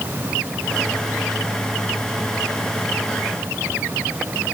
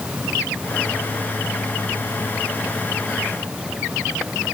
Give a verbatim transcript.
(no speech)